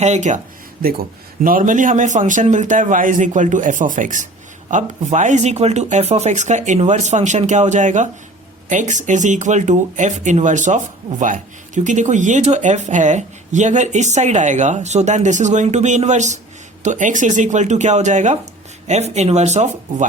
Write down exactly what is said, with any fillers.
है क्या? देखो नॉर्मली हमें फंक्शन मिलता है y is equal to F of x. अब y is equal to F of x का इनवर्स फंक्शन क्या हो जाएगा? x is equal to F inverse of y। क्योंकि देखो ये जो f है ये अगर इस साइड आएगा so then this is going to be inverse, तो x इज इक्वल टू क्या हो जाएगा? f inverse of y।